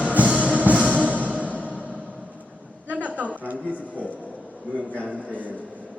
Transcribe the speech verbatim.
ลำดับต่อครั้งที่สิบหกเมืองการเพลง